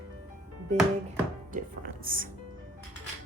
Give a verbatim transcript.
Big difference.